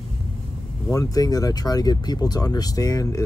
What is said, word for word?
one thing that I try to get people to understand is